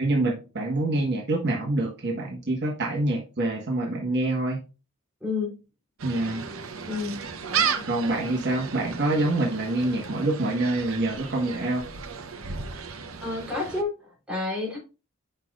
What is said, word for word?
Kiểu như mình bạn muốn nghe nhạc lúc nào cũng được thì bạn chỉ có tải nhạc về xong rồi bạn nghe thôi. Ừm. Yeah. Ừm, đó. Còn bạn thì sao? Bạn có giống mình là nghe nhạc mọi lúc mọi nơi mà nhờ có công nghệ hông? Ờ, có chứ, tại th